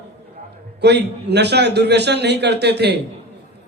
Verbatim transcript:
कोई नशा दुर्व्यसन नहीं करते थे।